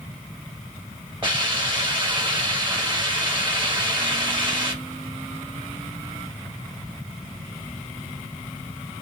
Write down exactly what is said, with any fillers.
(no speech)